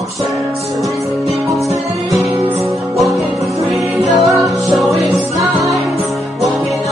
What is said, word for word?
(no speech)